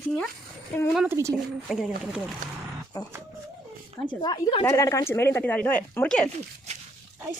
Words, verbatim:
മൂന്നാമത്തെ പീച്ച് കാണിച്ചു മേലെയും തട്ടി താഴെ മുറിക്കേ